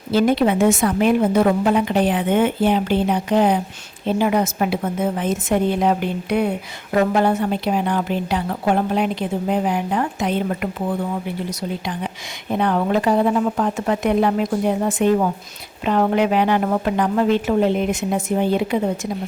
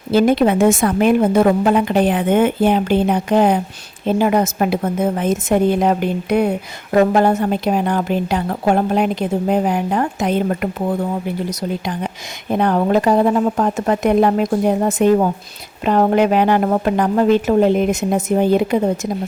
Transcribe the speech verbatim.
இன்றைக்கி வந்து சமையல் வந்து ரொம்பலாம் கிடையாது. ஏன் அப்படின்னாக்க என்னோடய ஹஸ்பண்டுக்கு வந்து வயிறு சரியில்லை அப்படின்ட்டு ரொம்பலாம் சமைக்க வேணாம் அப்படின்ட்டாங்க. குழம்புலாம் எனக்கு எதுவுமே வேண்டாம், தயிர் மட்டும் போதும் அப்படின்னு சொல்லி சொல்லிட்டாங்க. ஏன்னா அவங்களுக்காக தான் நம்ம பார்த்து பார்த்து எல்லாமே கொஞ்சம் தான் செய்வோம். அப்புறம் அவங்களே வேணாம், நம்ம இப்போ நம்ம வீட்டில் உள்ள லேடிஸ் என்ன செய்வோம், இருக்கிறத வச்சு நம்ம